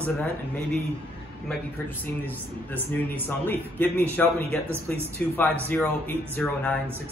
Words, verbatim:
event, and maybe you might be purchasing these, this new Nissan Leaf. Give me a shout when you get this, please, two five zero, eight zero nine, six